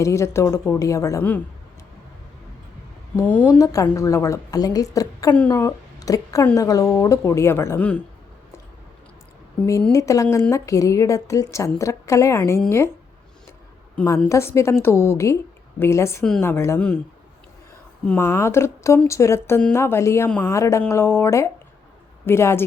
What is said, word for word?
ശരീരത്തോടു കൂടിയവളും മൂന്ന് കണ്ണുള്ളവളും അല്ലെങ്കിൽ തൃക്കണ്ണു തൃക്കണ്ണുകളോട് കൂടിയവളും മിന്നിത്തിളങ്ങുന്ന കിരീടത്തിൽ ചന്ദ്രക്കല അണിഞ്ഞ് മന്ദസ്മിതം തൂകി വിലസുന്നവളും മാതൃത്വം ചുരത്തുന്ന വലിയ മാറിടങ്ങളോടെ വിരാജി